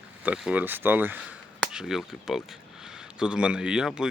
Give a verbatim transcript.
Так повиростали, що гілки-палки. Тут в мене і яблуні.